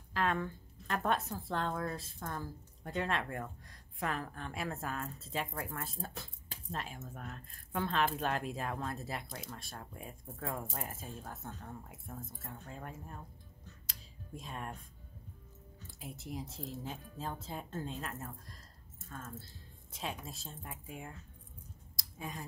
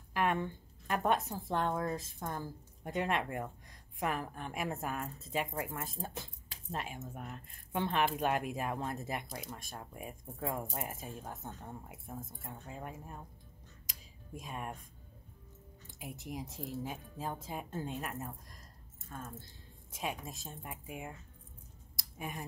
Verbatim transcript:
Um, I bought some flowers from, but they're not real, from um, Amazon to decorate my, no, not Amazon, from Hobby Lobby that I wanted to decorate my shop with. But girls, I gotta tell you about something. I'm like feeling some kind of way right now. We have A T and T nail tech, I mean not nail, um, technician back there. And her